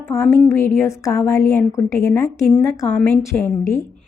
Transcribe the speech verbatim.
Farming videos కావాలి అనుకుంటే గన కింద కామెంట్ చేయండి.